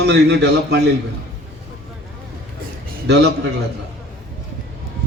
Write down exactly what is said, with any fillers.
ಇನ್ನೂ ಡೆವಲಪ್ ಮಾಡಲಿಲ್ಲ ಡೆವಲಪ್ಮೆಂಟ್ಗಳ ಹತ್ರ